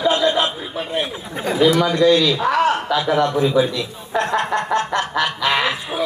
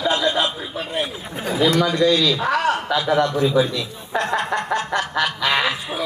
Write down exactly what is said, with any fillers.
हिम्मत गई ताकत पूरी पड़ती